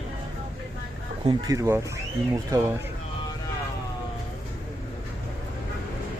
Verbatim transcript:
Kumpir var, yumurta var.